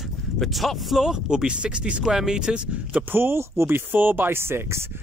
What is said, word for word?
The top floor will be sixty square meters. The pool will be four by six.